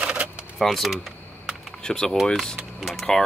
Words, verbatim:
Found some Chips Ahoy's in my car.